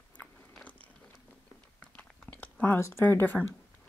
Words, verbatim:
Wow, it's very different.